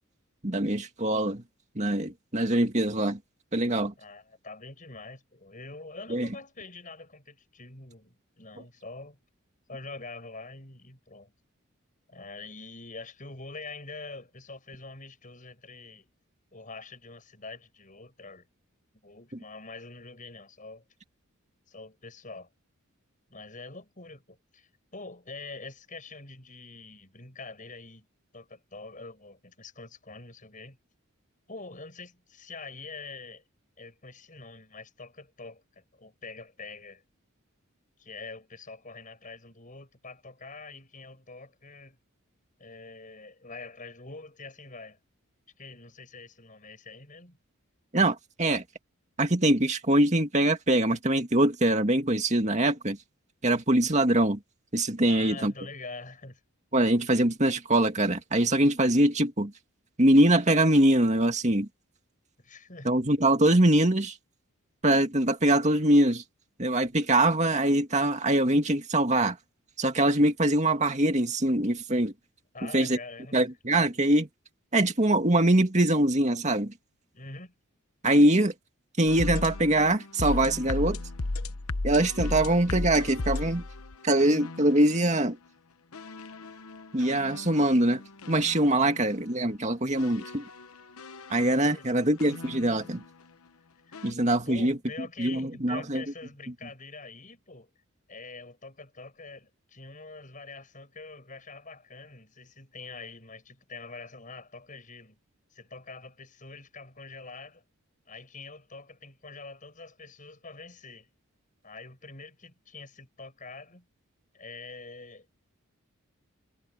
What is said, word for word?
da minha escola na, nas Olimpíadas lá. Foi legal. Ah, tá bem demais, pô. Eu, eu nunca Foi. participei de nada competitivo, não. Só, só jogava lá e, e pronto. Aí acho que o vôlei ainda, o pessoal fez um amistoso entre o racha de uma cidade e de outra, o último, mas eu não joguei não, só, só o pessoal. Mas é loucura, pô. Pô, é, essa questão de, de brincadeira aí, toca-toca, esconde-esconde, não sei o quê. Pô, eu não sei se aí é, é com esse nome, mas toca-toca, cara, ou pega-pega, que é o pessoal correndo atrás um do outro pra tocar e quem é o toca é, vai atrás do outro e assim vai. Acho que não sei se é esse o nome, é esse aí mesmo? Não, é. Aqui tem esconde, tem pega-pega, mas também tem outro que era bem conhecido na época, que era polícia e ladrão. Não sei se tem aí Ah, tô também. ligado. Pô, a gente fazia muito na escola, cara. Aí só que a gente fazia, tipo, menina pega menino, um negócio assim. Então juntava todas as meninas pra tentar pegar todos os meninos. Eu- Aí picava, aí tá, aí alguém tinha que salvar. Só que elas meio que faziam uma barreira em cima, em frente, em Ah, frente daquele caramba. cara que pegava, que aí é tipo uma, uma mini prisãozinha, sabe? Uhum. Aí quem ia tentar pegar, salvar esse garoto, elas tentavam pegar, que aí ficavam, cada vez, cada vez ia, ia somando, né? Mas tinha uma lá, cara, eu lembro que ela corria muito. Aí era, era doideira fugir dela, cara. A gente tentava Pô, fugir, fugir, pior fugir, que, mas pior nossa, que aí... essas brincadeiras aí, pô, é, o toca-toca tinha umas variações que eu, que eu achava bacana, não sei se tem aí, mas tipo, tem uma variação lá, toca gelo. Você tocava a pessoa, ele ficava congelado, aí quem é o toca tem que congelar todas as pessoas pra vencer. Aí o primeiro que tinha sido tocado, é,